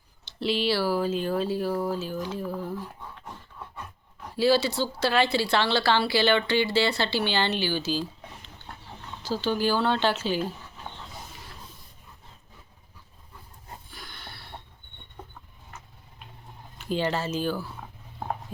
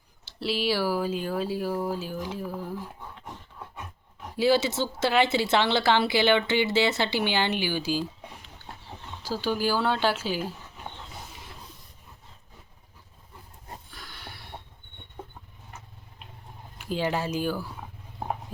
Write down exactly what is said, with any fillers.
Leo Leo Leo Leo Leo Leo ते चुकतं काहीतरी चांगलं काम केल्यावर ट्रीट द्यायसाठी मी आणली होती, तो तो घेऊन टाकली. येडा लिओ.